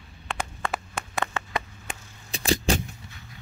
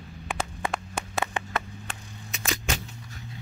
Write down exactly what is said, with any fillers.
(no speech)